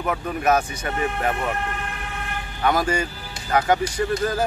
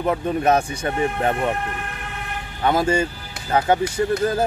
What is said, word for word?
বর্ধন গাছ হিসাবে ব্যবহার করি। আমাদের ঢাকা বিশ্ববিদ্যালয়